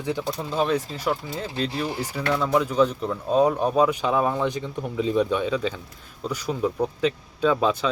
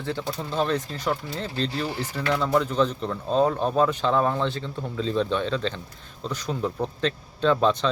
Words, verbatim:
যেটা পছন্দ হবে স্ক্রিনশট নিয়ে ভিডিও স্ক্রিন দেওয়া নাম্বারে যোগাযোগ করবেন। অল ওভার সারা বাংলাদেশে কিন্তু হোম ডেলিভারি দেওয়া হয়। এটা দেখেন কত সুন্দর, প্রত্যেকটা বাছা